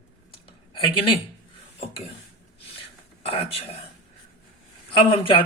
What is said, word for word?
है कि नहीं? ओके, अच्छा, अब हम चाहते